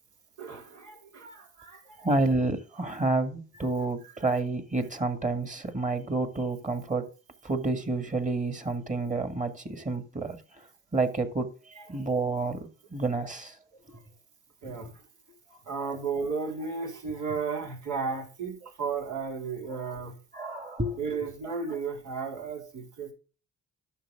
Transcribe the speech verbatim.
I'll have to try it sometimes. My go-to comfort food is usually something uh, much simpler, like a good bolognese. Yeah. Uh, Bolognese is a classic for a uh, original. Do you have a secret